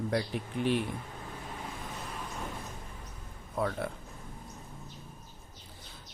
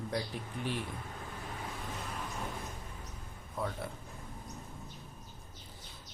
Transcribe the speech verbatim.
alphabetically order.